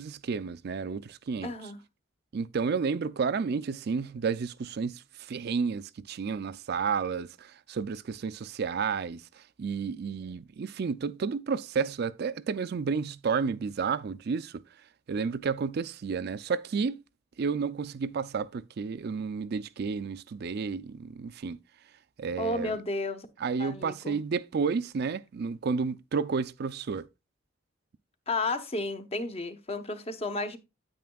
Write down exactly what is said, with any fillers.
esquemas, né? Eram outros quinhentos. Aham. Então eu lembro claramente, assim, das discussões ferrenhas que tinham nas salas sobre as questões sociais e, e, enfim, todo, todo o processo, até, até mesmo um brainstorm bizarro disso, eu lembro que acontecia, né? Só que eu não consegui passar porque eu não me dediquei, não estudei, enfim. Oh, meu Deus, Aí eu passei amigo. depois, né, no- quando trocou esse professor. Ah, sim, entendi. Foi um professor mais